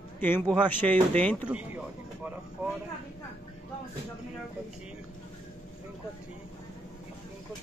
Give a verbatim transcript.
Eu emborrachei o dentro. Aqui, ó, de fora a fora. Aqui, aqui, aqui.